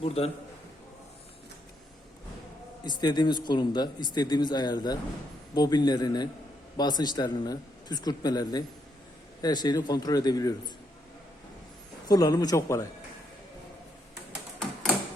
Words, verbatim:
Buradan istediğimiz konumda, istediğimiz ayarda bobinlerini, basınçlarını, püskürtmelerini, her şeyini kontrol edebiliyoruz. Kullanımı çok kolay.